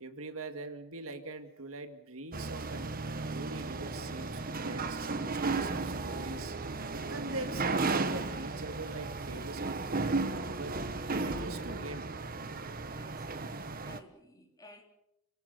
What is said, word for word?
Everywhere there will be like a twilight breeze of an unique that seems to tell us centuries of stories, and they'll surround of each other like pages of book, but refuse to end.